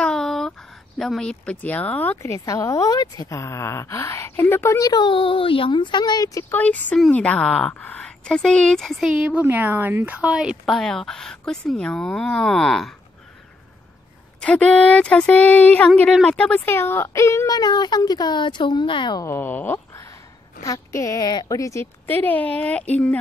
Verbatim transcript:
너무 이쁘죠? 그래서 제가 핸드폰으로 영상을 찍고 있습니다. 자세히 자세히 보면 더 이뻐요. 꽃은요, 다들 자세히 향기를 맡아보세요. 얼마나 향기가 좋은가요? 밖에 우리 집들에 있는